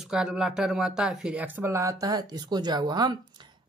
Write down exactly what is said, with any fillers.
square वाला term आता है, फिर एक्स वाला आता है, तो इसको जो है वो हम